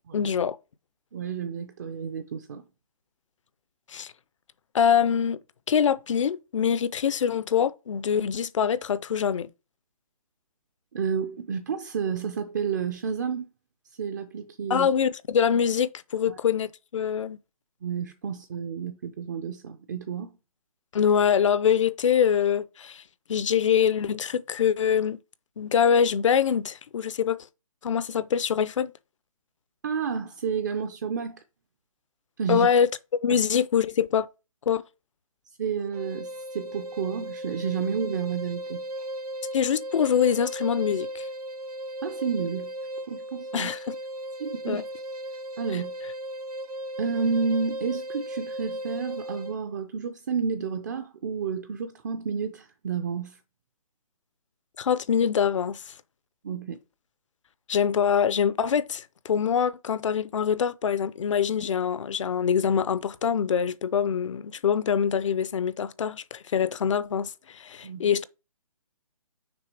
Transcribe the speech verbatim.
Ouais. Genre. Ouais, j'aime bien extérioriser tout ça. Euh, quelle appli mériterait selon toi de disparaître à tout jamais? Heu, je pense, heu, ça s'appelle, heu, Shazam. C'est l'appli Ah qui oui, le truc de la musique pour reconnaître. euh, ouais, je pense, heu, il y a plus besoin de ça. Et toi? Ouais, la vérité, euh, je dirais le truc euh, GarageBand, ou je sais pas comment ça s'appelle sur iPhone. Ah, c'est également sur Mac. Enfin, j'ai Ouais, le truc de musique, ou je sais pas quoi. c'est, heu, c'est pourquoi? J'ai j'ai jamais ouvert la vérité. C'est juste pour jouer des instruments de musique. Ah, c'est nul. Je je pense, heu, c'est nul. Ouais. Alors, hem, est-ce que tu préfères avoir, heu, toujours cinq minutes de retard ou, heu, toujours trente minutes d'avance? trente minutes d'avance. OK. J'aime pas, j'aime. En fait, pour moi, quand t'arrives en retard, par exemple, imagine j'ai un, j'ai un examen important, ben je peux pas me, je peux pas me permettre d'arriver cinq minutes en retard. Je préfère être en avance. Mmh. Et je